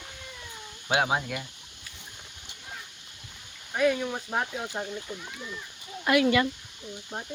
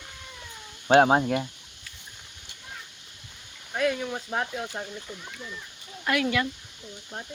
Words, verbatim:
Wala man, sige. Ayun yung mas bate o sa akin likod. Ayun dyan. Mas bate.